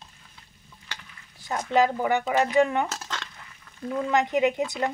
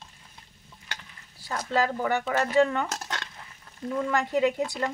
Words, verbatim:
শাপলার বড়া করার জন্য নুন মাখিয়ে রেখেছিলাম